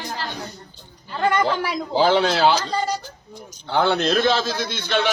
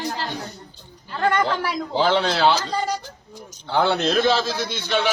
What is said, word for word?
వాళ్ళని వాళ్ళని ఎరుగు ఆఫీసు తీసుకెళ్ళడానికి